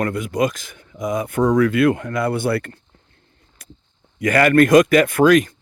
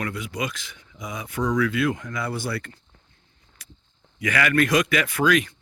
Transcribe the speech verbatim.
one of his books uh, for a review, and I was like, you had me hooked at free.